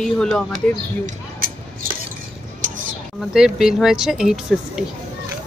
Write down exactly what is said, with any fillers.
এই হলো আমাদের ভিউ। আমাদের বিল হয়েছে এইট ফিফটি।